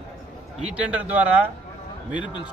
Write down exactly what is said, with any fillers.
ఈ టెండర్ ద్వారా మీరు